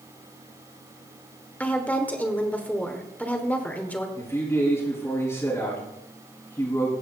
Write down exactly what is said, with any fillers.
I have been to England before, but have never enjoyed it. A few days before he set out, he wrote